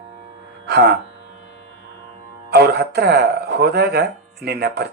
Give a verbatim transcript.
ಹಾ, ಅವ್ರ ಹತ್ರ ಹೋದಾಗ ನಿನ್ನ